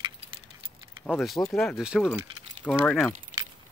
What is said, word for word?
Oh, there's, look at that. There's two of them going right now.